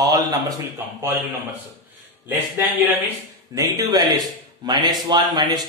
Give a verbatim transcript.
all numbers will come, positive numbers. Less than zero means negative values, minus one, minus